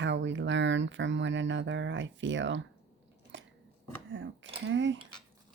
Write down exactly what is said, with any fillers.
how we learn from one another, I feel. Okay.